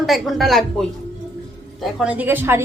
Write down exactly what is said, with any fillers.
এক ঘন্টা লাগবেই। তো এখন এদিকে শাড়ি